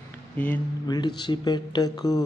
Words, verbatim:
విడిచిపెట్టకు